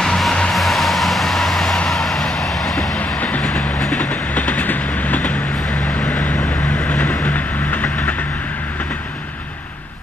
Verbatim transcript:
(no speech)